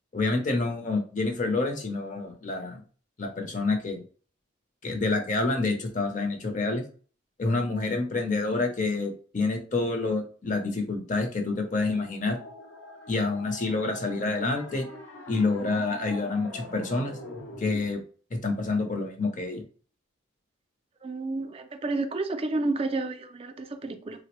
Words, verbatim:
Obviamente no Jennifer Lawrence, sino la, la persona que, que, de la que hablan, de hecho está basada en hechos reales. Es una mujer emprendedora que tiene todas las dificultades que tú te puedas imaginar y aún así logra salir adelante y logra ayudar a muchas personas que están pasando por lo mismo que ella. Mm, me me parece curioso que yo nunca haya oído hablar de esa película.